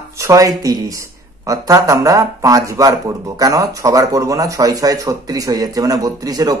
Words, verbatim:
ছয় তিরিশ, অর্থাৎ আমরা পাঁচবার পড়বো, কেন ছবার পড়বো না, ছয় ছয় ছত্রিশ হয়ে যাচ্ছে, মানে বত্রিশের